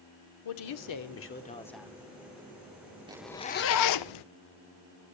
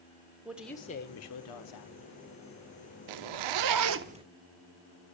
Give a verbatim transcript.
What do you say, Mister Dawson?